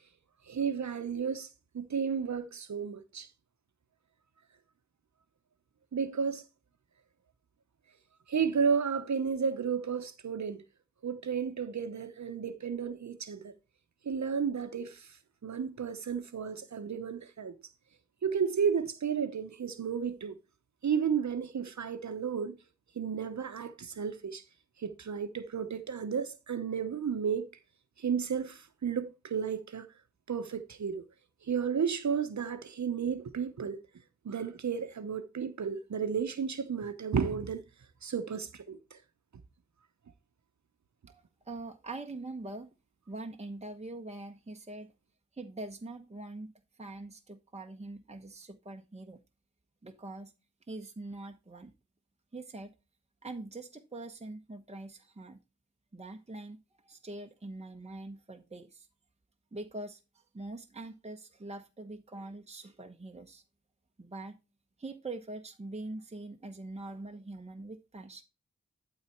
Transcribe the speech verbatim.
He values teamwork so much because he grew up in is a group of students who train together and depend on each other. He learned that if one person falls, everyone helps. You can see that spirit in his movie too. Even when he fight alone, he never act selfish. He tried to protect others and never make himself look like a perfect hero. He always shows that he need people, then care about people. The relationship matter more than super strength. Uh, I remember one interview where he said he does not want fans to call him as a superhero because he is not one. He said, I'm just a person who tries hard. That line stayed in my mind for days because most actors love to be called superheroes. But he prefers being seen as a normal human with passion.